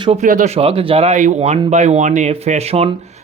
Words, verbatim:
সুপ্রিয় দর্শক, যারা এই ওয়ান বাই ওয়ানে ফ্যাশন